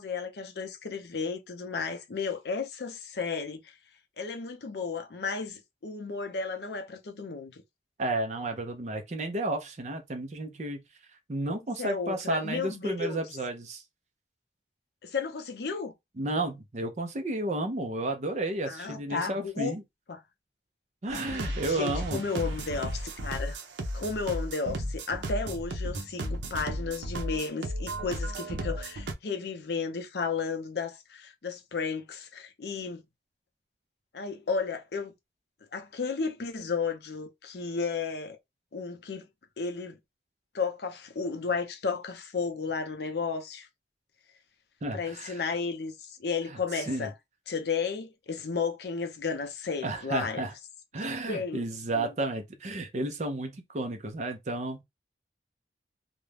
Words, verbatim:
ela que ajudou a escrever e tudo mais. Meu, essa série, ela é muito boa, mas o humor dela não é pra todo mundo. É, não é pra todo mundo. É que nem The Office, né? Tem muita gente que não Isso é consegue outra. passar nem Meu dos primeiros Deus. episódios. Você não conseguiu? Não, eu consegui, eu amo, eu adorei assistir Ah, de início tá. ao fim. Ufa. Eu Gente, amo. como eu amo The Office, cara. Como eu amo The Office. Até hoje eu sigo páginas de memes e coisas que ficam revivendo e falando das, das pranks. E, ai, olha, eu aquele episódio que é um que ele toca, f- o Dwight toca fogo lá no negócio pra ensinar eles. E aí ele Sim. começa: Today, smoking is gonna save lives. E é isso. Exatamente. Eles são muito icônicos, né? Então,